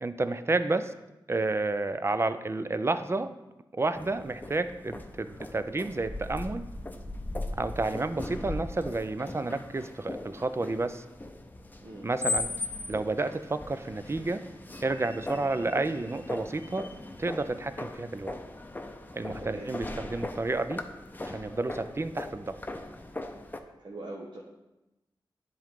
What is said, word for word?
أنت محتاج بس آآ على ال اللحظة واحدة محتاج ت ت تدريب زي التأمُّل أو تعليمات بسيطة لنفسك زي مثلًا ركّز في غ في الخطوة دي بس. إمم. مثلًا لو بدأت تفكّر في النتيجة، ارجع بسرعة لأي نقطة بسيطة تقدر تتحكم فيها دلوقتي. المحترفين بيستخدموا الطريقة دي عشان يفضلوا ثابتين تحت الضغط. حلو أوي. ط